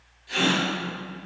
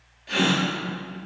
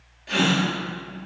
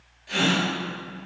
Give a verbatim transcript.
(no speech)